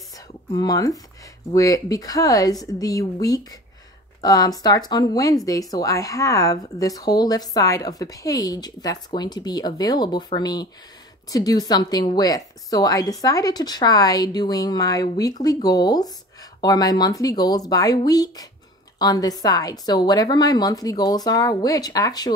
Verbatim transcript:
month with because the week um, starts on Wednesday. So I have this whole left side of the page that's going to be available for me to do something with. So I decided to try doing my weekly goals or my monthly goals by week on this side. So whatever my monthly goals are, which actually